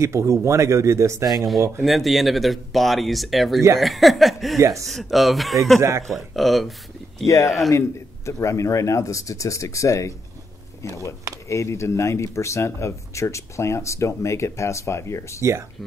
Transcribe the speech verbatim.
people who want to go do this thing, and we'll and then at the end of it there's bodies everywhere. Yeah. Yes. Of exactly. Of yeah, yeah, I mean I mean right now the statistics say, you know what, eighty to ninety percent of church plants don't make it past five years. Yeah.